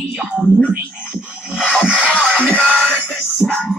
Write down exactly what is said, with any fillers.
(no speech)